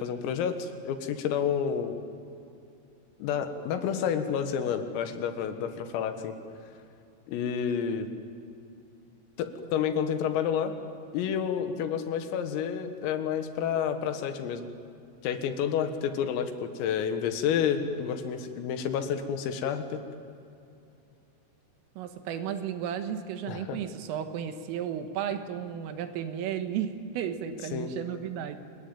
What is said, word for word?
fazer um projeto, eu consigo tirar um... Dá, dá pra sair no final de semana, eu acho que dá pra, dá pra falar assim. E t- também quando tem trabalho lá. E o que eu gosto mais de fazer é mais pra, pra site mesmo. Que aí tem toda uma arquitetura lá, tipo, que é M V C, eu gosto de mexer bastante com C Sharp. Nossa, tá aí umas linguagens que eu já nem conheço, só conhecia o Python, H T M L, isso aí pra mim já é novidade.